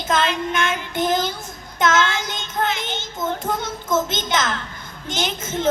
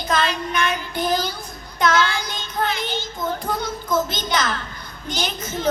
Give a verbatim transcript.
কান্নার ঢেউ তালে খড়ে প্রথম কবিতা দেখল